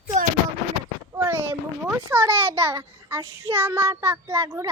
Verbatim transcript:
তোর বগুড়া ওরে বুবু সরে দাঁড়া আসছে আমার পাকলা ঘোড়া।